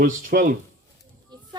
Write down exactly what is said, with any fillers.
Verse twelve.